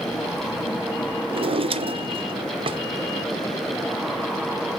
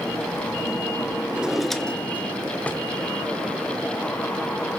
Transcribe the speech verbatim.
(no speech)